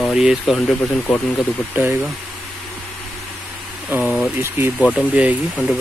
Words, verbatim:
और ये इसका हंड्रेड परसेंट कॉटन का दुपट्टा आएगा और इसकी बॉटम भी आएगी हंड्रेड